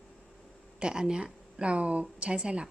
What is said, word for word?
แต่อันเนี้ยเราใช้ไซรัป